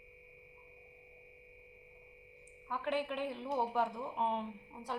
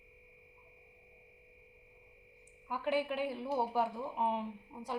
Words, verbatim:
ಆ ಕಡೆ ಈ ಕಡೆ ಎಲ್ಲೂ ಹೋಗಬಾರ್ದು. ಒಂದು ಸ್ವಲ್ಪ